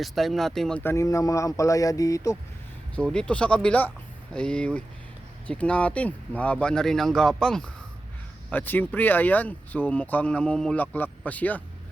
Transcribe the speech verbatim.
First time natin magtanim ng mga ampalaya dito. So dito sa kabila ay check natin, mahaba na rin ang gapang. At siyempre ayan, so mukhang namumulaklak pa siya.